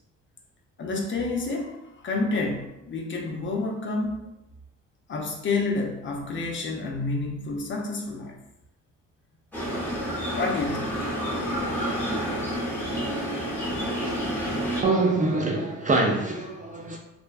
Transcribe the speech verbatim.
And the stay is a content we can overcome upscaled of creation and meaningful successful life. What do you think? Fine.